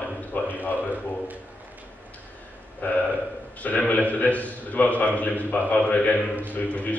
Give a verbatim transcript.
Quite new hardware for. Uh, so then we left with this as well, time was limited by hardware again, so we can reduce